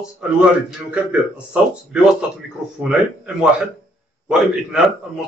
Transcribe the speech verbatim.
الوارد من مكبر الصوت بواسطة الميكروفونين إم واحد و إم اثنين